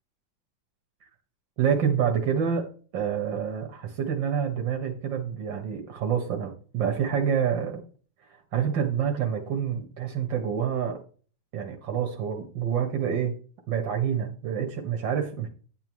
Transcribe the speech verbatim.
لكن بعد كده آه، حسيت ان انا دماغي كده يعني خلاص، انا بقى في حاجه. عارف انت دماغك لما يكون تحس انت جواها، يعني خلاص هو جواها كده ايه، بقت عجينه، ما بقتش مش عارف.